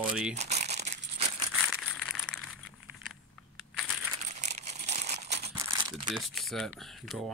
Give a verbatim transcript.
quality. The disc set go